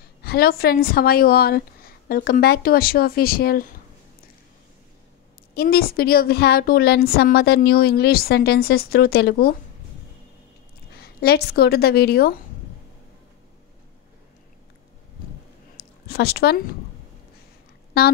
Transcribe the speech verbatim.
Hello friends, how are you all? Welcome back to Ashu Official. In this video we have to learn some other new English sentences through Telugu. Let's go to the video. First one,